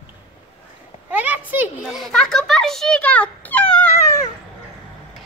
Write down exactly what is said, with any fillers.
Ragazzi, ecco Barcica!